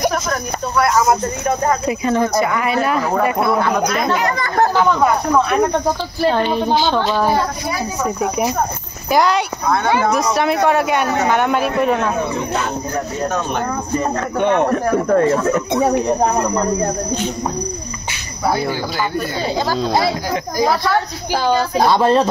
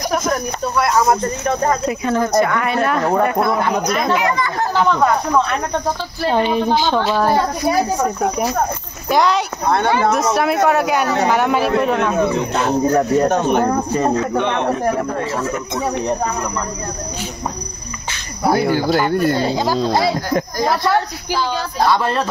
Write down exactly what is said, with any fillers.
এখানে হচ্ছে আয়না দেখানো হচ্ছে সবাই সেদিকে এই দুষ্টামি করো কেন মারামারি করো না আবার